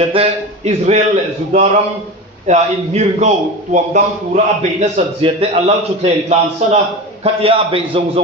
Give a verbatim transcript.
Jete Israel Zudaram in Nirgo tuam dam pura abei na sa jete alang chutheng tlan sana khatia abei zong zong